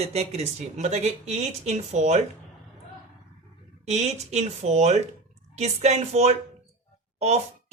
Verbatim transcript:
देते हैं क्रिस्टी, मतलब कि ईच इनफोल्ड, ईच इनफोल्ड किसका इनफोल्ड? ऑफ